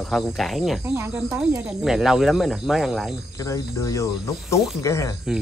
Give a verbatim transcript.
Kho con cải nha. Cái nhà cơm tối gia đình. Cái này lâu lắm rồi nè, mới ăn lại nè. Cái đó đưa vô nút tuốt cái ha. Ừ.